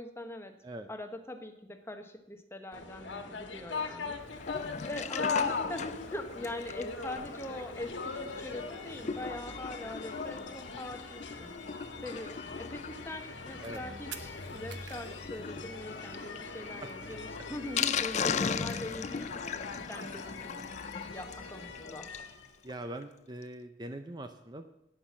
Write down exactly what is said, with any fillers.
O yüzden evet, evet, arada tabii ki de karışık listelerden gidiyor yani. Yani sadece o eski kültürü değil, bayağı hala da çok hakim seviyorum. E peki sen mesela evet, hiç rap şarkı söyledin mi? Kendin bir şeyler yazıyorsun. Onlarla ilgili yani kendin yapma konusunda. Ya ben e, denedim aslında.